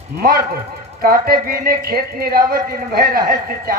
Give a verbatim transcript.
मर्द काटे बीने खेत निरावत दिन भर रहे से